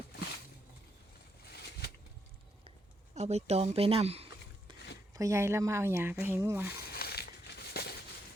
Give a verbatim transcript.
เอาใบตองไปนำพ่อใหญ่แล้วมาเอาหญ้าไปให้งัว